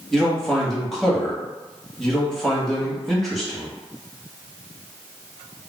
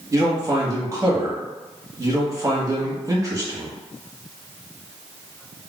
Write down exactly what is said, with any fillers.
You don't find them clever. You don't find them interesting.